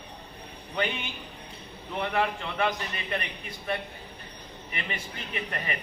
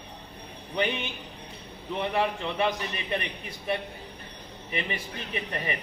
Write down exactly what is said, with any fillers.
वहीं दो हज़ार चौदह से लेकर इक्कीस तक एमएसपी के तहत